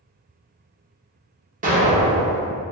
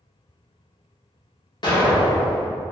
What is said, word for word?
(no speech)